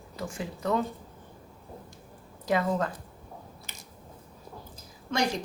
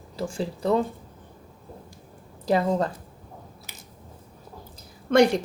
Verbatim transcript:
तो फिर तो क्या होगा, मल्टीप्लाई